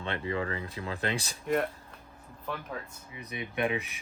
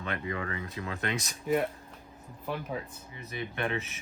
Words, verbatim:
Might be ordering a few more things. Yeah. Fun parts. Here's a better shot.